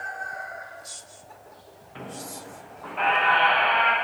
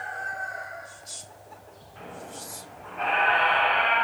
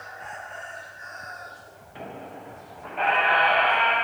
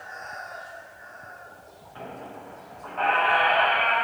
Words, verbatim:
(no speech)